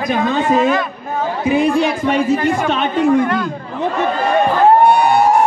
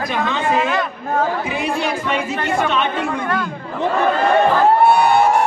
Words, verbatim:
जहां से crazy x Y जी की स्टार्टिंग हुई थी।